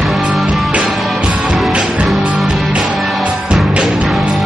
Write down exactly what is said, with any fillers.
(no speech)